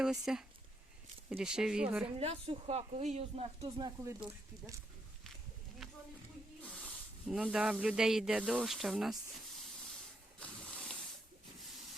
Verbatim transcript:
Рішив Ігор. Земля суха, коли її знає, хто знає, коли дощ піде. Нічого не поїли. Ну так, да, в людей йде дощ, а в нас